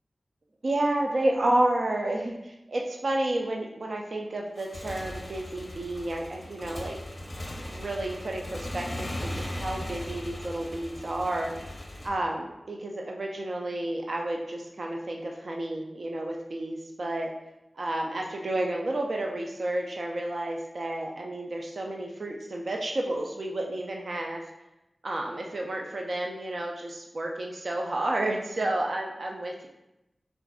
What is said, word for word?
Yeah, they are. It's funny when when I think of the term "busy bee," I I you know, like, really putting perspective to just how busy these little bees are, um, because originally I would just kinda think of honey, you know, with bees, but, um, after doing a little bit of research, I realized that, I mean, there's so many fruits and vegetables we wouldn't even have, um, if it weren't for them, you know, just working so hard, so I'm I'm with